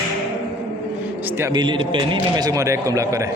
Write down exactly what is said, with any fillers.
Setiap bilik depan ni memang semua ada aircon belakang dah.